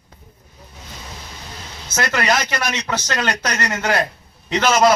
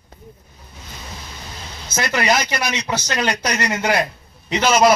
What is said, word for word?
ಸ್ನೇಹಿತರೆ, ಯಾಕೆ ನಾನು ಈ ಪ್ರಶ್ನೆಗಳನ್ನ ಎತ್ತಾ ಇದ್ದೀನಿ ಅಂದ್ರೆ ಇದೆಲ್ಲ ಬಹಳ